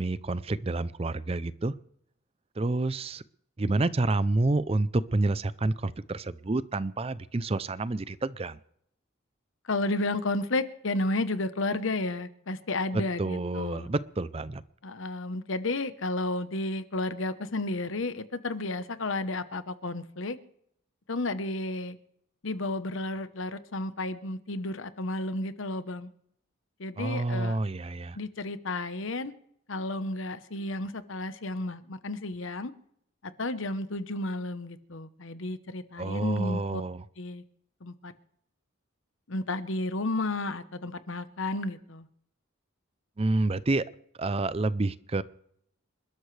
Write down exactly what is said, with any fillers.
Mi konflik dalam keluarga gitu. Terus gimana caramu untuk menyelesaikan konflik tersebut tanpa bikin suasana menjadi tegang? Kalau dibilang konflik, ya namanya juga keluarga ya, pasti ada Betul, gitu. betul banget. Mmm, jadi kalau di keluarga aku sendiri itu terbiasa kalau ada apa-apa konflik, itu nggak di dibawa berlarut-larut sampai, mmm, tidur atau malam gitu loh, Bang. Jadi, eee, Oh, iya ya. diceritain kalau nggak siang setelah siang ma makan siang, atau jam tujuh malam gitu. Kayak diceritain ngumpul Oh, di tempat, entah di rumah atau tempat makan gitu. mmm, berarti, eee, lebih ke